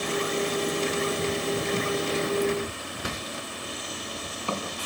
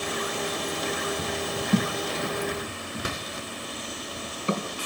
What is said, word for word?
(no speech)